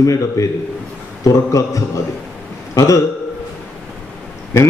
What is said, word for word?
സിനിമയുടെ പേര് തുറക്കാത്ത വാതിൽ. അത് ഞങ്ങൾ